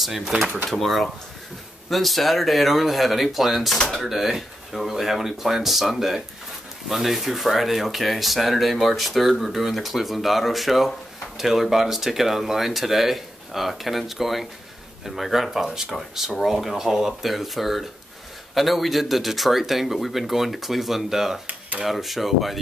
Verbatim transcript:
Same thing for tomorrow. Then Saturday, I don't really have any plans Saturday. I don't really have any plans Sunday. Monday through Friday, okay. Saturday, March third, we're doing the Cleveland Auto Show. Taylor bought his ticket online today. Uh, Kennan's going, and my grandfather's going. So we're all going to haul up there the third. I know we did the Detroit thing, but we've been going to Cleveland, uh, the auto show by the